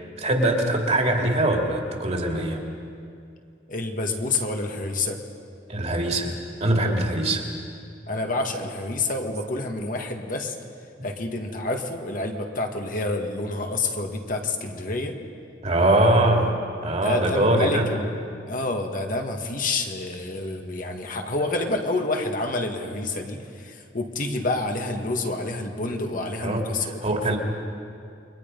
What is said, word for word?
بتحب انت تحط حاجة عليها ولا بتاكلها زي ما هي؟ البسبوسة ولا الهريسة؟ الهريسة. انا بحب الهريسة. انا بعشق الهريسة وباكلها من واحد بس. اكيد انت عارفه، العلبة بتاعته اللي هي لونها اصفر دي بتاعت اسكندرية. اه اه، ده ده ده جاري ده. ملك ال... اه ده ده ما فيش آه، يعني ح- هو غالبا اول واحد عمل الهريسة دي. وبتيجي بقى عليها اللوز وعليها البندق وعليها اه، المكسرات هو من كان فوق.